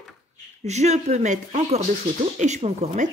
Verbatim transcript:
Je peux mettre encore deux photos et je peux encore mettre